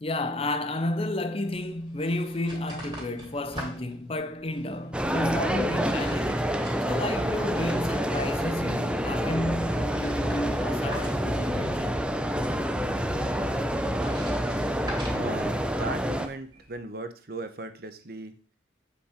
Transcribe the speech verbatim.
Yeah, and another lucky thing when you feel unprepared for something but end up instantly managing. So, like doing something necessary, asking for something urgent, That moment when words flow effortlessly,